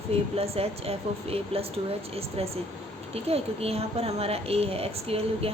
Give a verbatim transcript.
A plus H F of A plus two H, इस तरह से, ठीक है, क्योंकि यहाँ पर हमारा ए है, एक्स की वैल्यू क्या